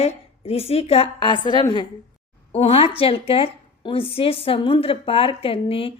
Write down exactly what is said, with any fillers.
ऋषि का आश्रम है। वहाँ चलकर उनसे समुद्र पार करने